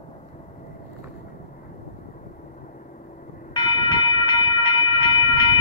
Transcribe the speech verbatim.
(no speech)